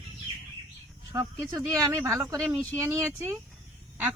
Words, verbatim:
সব কিছু দিয়ে আমি ভালো করে মিশিয়ে নিয়েছি।